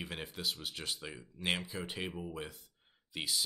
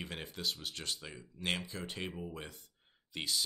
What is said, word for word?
even if this was just the Namco table with the